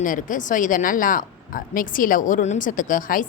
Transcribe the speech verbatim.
இருக்குது. ஸோ இதை நல்லா மிக்சியில் ஒரு நிமிஷத்துக்கு ஹை